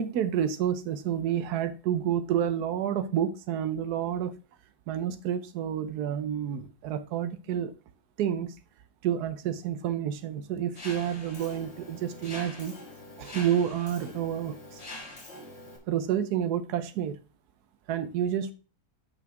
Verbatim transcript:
limited resources, so we had to go through a lot of books and a lot of manuscripts or um, recordical things to access information. So if you are going to just imagine, you are uh, researching about Kashmir, and you just